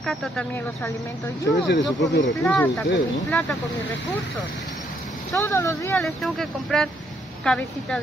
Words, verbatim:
Cato también los alimentos yo, de yo con mi plata, usted, con ¿no? mi plata, con mis recursos. Todos los días les tengo que comprar cabecitas